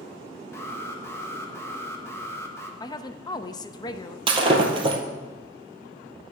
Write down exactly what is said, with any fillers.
My husband always sits regularly.